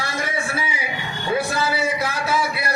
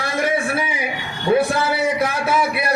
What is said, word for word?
कांग्रेस ने घोषणा में कहा था कि